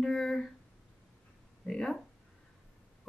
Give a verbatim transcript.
There you go.